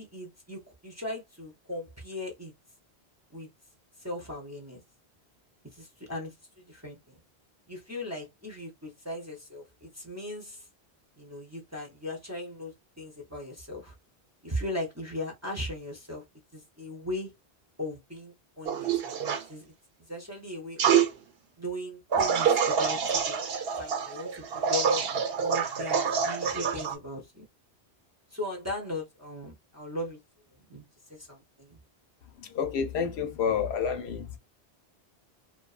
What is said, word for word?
it you you try to compare it with self-awareness. It is two, and it's two different things. You feel like if you criticize yourself, it means you know you can you actually know things about yourself. You feel like if you are harsh on yourself, it is a way of being honest. It is, it's actually a way of knowing things about you. You want to know more things, meaningful things about you. So on that note, um, I would love you to, to say something. Okay, thank you for allowing me